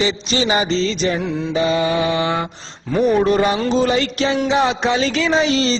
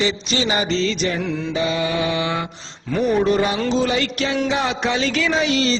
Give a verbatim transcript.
తెచ్చినది జెండా. మూడు రంగులైక్యంగా కలిగిన ఈ